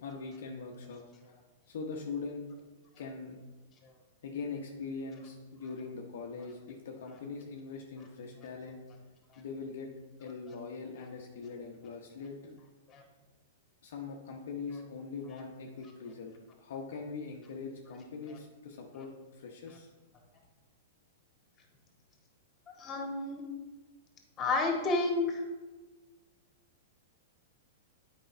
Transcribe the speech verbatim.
or weekend workshop, so the student can again experience during the college. If the companies invest in fresh talent, they will get a loyal and a skilled employees. Later, some companies only want a quick result. How can we encourage companies to support freshers? Um, I think